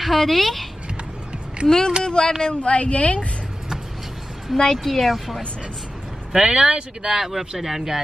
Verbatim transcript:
hoodie, Lululemon leggings, Nike Air Forces. Very nice. Look at that. We're upside down, guys.